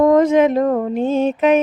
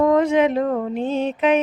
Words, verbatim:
పూజలు నీకై